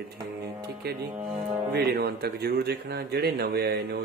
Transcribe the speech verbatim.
ठीक है जी, वीडियो ਨੂੰ ਅੰਤ ਤੱਕ जरूर देखना। ਜਿਹੜੇ नवे आए ने